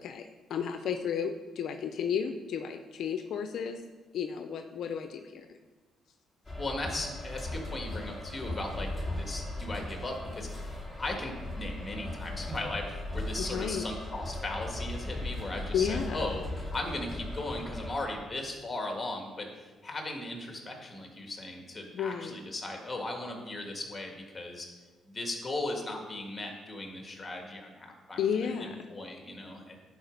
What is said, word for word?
okay, I'm halfway through. Do I continue? Do I change courses? You know, what, what do I do here? Well, and that's, that's a good point you bring up too about like this, do I give up? Because I can name many times in my life where this sort of sunk cost fallacy has hit me, where I've just yeah. said, oh, I'm going to keep going because I'm already this far along. But having the introspection, like you're saying, to right. actually decide, oh, I want to veer this way because this goal is not being met doing this strategy I'm, I'm yeah. employing, you know, and